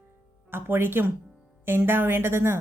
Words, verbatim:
അപ്പോഴേക്കും എന്താ വേണ്ടതെന്ന്